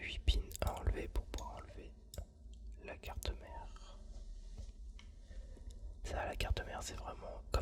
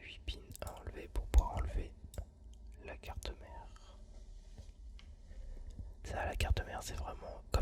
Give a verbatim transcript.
huit pins à enlever pour pouvoir enlever la carte mère. Ça, la carte mère, c'est vraiment comme